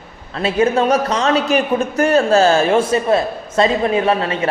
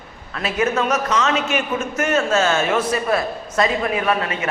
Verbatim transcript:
அன்னைக்கு இருந்தவங்க காணிக்கை கொடுத்து அந்த யோசேப்பை சரி பண்ணிடலாம்னு நினைக்கிறாங்க.